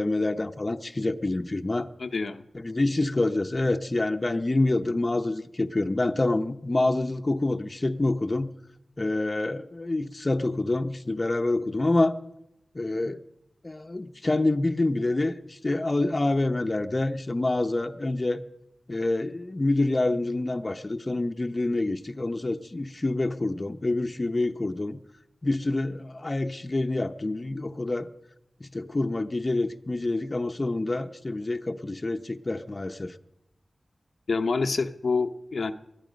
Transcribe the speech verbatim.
lerden falan çıkacak bizim firma. Hadi ya. E Biz de işsiz kalacağız. Evet, yani ben yirmi yıldır mağazacılık yapıyorum. Ben tamam, mağazacılık okumadım, işletme okudum. Ee, iktisat okudum. İkisini beraber okudum ama e, e, kendim bildim bileli işte A V M'lerde işte mağaza önce e, müdür yardımcılığından başladık. Sonra müdürlüğüne geçtik. Ondan sonra şube kurdum. Öbür şubeyi kurdum. Bir sürü ayak işlerini yaptım. O kadar işte kurma, geceledik, meceledik ama sonunda işte bize kapı dışarı edecekler maalesef. Ya maalesef bu yani